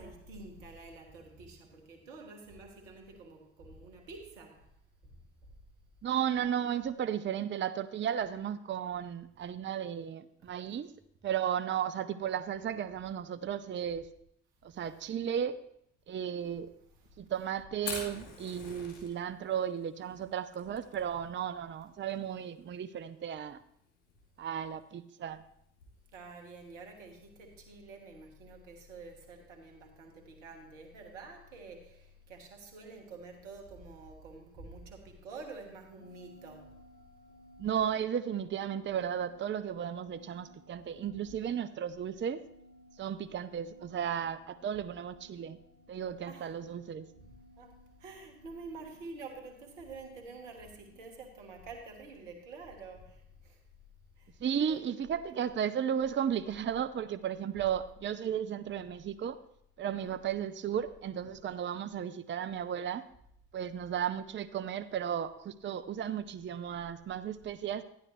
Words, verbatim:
distinta a la de la tortilla, porque todos lo hacen básicamente como, como una pizza. No, no, no, es súper diferente. La tortilla la hacemos con harina de maíz, pero no, o sea, tipo la salsa que hacemos nosotros es, o sea, chile, eh, jitomate y cilantro y le echamos otras cosas, pero no, no, no, sabe muy, muy diferente a, a la pizza. Ah, bien, y ahora que dijiste Chile, me imagino que eso debe ser también bastante picante. ¿Es verdad que, que allá suelen comer todo como con, con mucho picor o es más un mito? No, es definitivamente verdad, a todo lo que podemos le echamos picante, inclusive nuestros dulces son picantes, o sea, a todo le ponemos chile, te digo que hasta los dulces. No me imagino, pero entonces deben tener una resistencia estomacal terrible, claro. Sí, y fíjate que hasta eso luego es complicado porque, por ejemplo, yo soy del centro de México, pero mi papá es del sur, entonces cuando vamos a visitar a mi abuela, pues nos da mucho de comer, pero justo usan muchísimo más, más especias